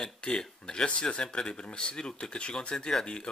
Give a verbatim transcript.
che necessita sempre dei permessi di root e che ci consentirà di